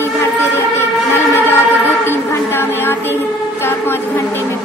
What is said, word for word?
भरते रहते, नल में जाओ तो दो तीन घंटा में आते हैं, चार पाँच घंटे में